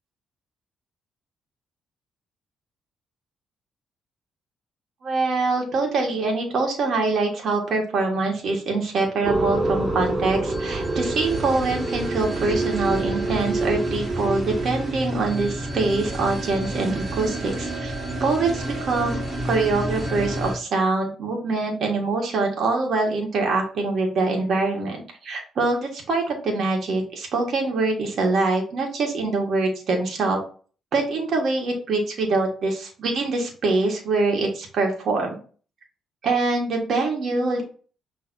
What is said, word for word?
Well, totally. And it also highlights how performance is inseparable from context. The same poem can feel personal, intense, or playful depending on the space, audience, and acoustics. Poets become choreographers of sound, movement, and emotion, all while interacting with the environment. Well, that's part of the magic. Spoken word is alive, not just in the words themselves but in the way it breathes without this within the space where it's performed. And the venue